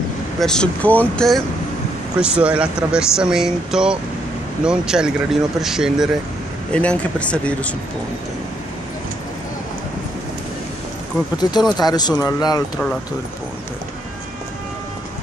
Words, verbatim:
verso il ponte. Questo è l'attraversamento, non c'è il gradino per scendere e neanche per salire sul ponte. Come potete notare sono all'altro lato del ponte.